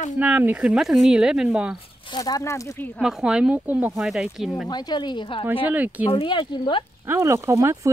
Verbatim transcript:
น้ำนี่ขึ้นมาถึงนี่เลยเป็นบ่อจะดำน้ำกี่พี่ค่ะมาหอยมูกุ้มมาหอยใดกินมันหอยเชอรี่ค่ะหอยเชอรี่กินเขาเลี้ยกินเบิดเอ้าเราเขามัก